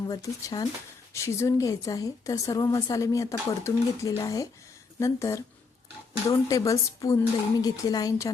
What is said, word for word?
वरती छान शिजून घ्यायचं आहे। तर सर्व मसाले मी आता परतून घेतलेले आहे। नंतर दोन टेबल स्पून दही मी घेतलेला आहे।